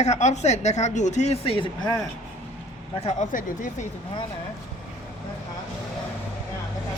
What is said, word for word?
นะครับออฟเซ็ตนะครับอยู่ที่สี่สิบห้านะครับออฟเซ็ตอยู่ที่สี่สิบห้านะนะครับนะครับ